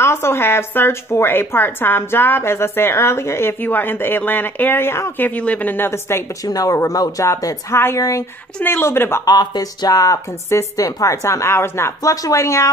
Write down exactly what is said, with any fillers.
I also have search for a part-time job. As I said earlier, if you are in the Atlanta area, I don't care if you live in another state, but you know a remote job that's hiring. I just need a little bit of an office job, consistent part-time hours, not fluctuating hours.